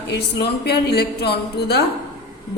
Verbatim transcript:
its lone pair electron to the